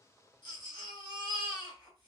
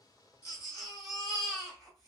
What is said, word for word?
(no speech)